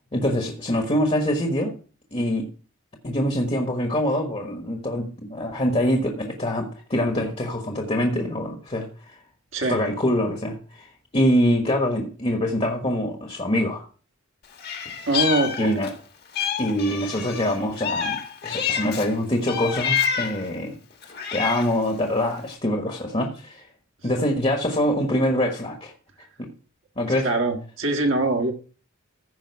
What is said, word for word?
Entonces, se nos fuimos a ese sitio y yo me sentía un poco incómodo, por toda la gente ahí te- está tirándote los tejos constantemente, o lo que sea, Sí, toca el culo, lo que sea. Y claro, y me presentaba como su amigo. ok. Y, na- y nosotros llevamos, o sea, eso, nos habíamos dicho cosas, eh, te amo, ta, ta, ta, ese tipo de cosas, ¿no? Entonces ya eso fue un primer red flag, ¿no crees? Claro, sí, sí, no, obvio.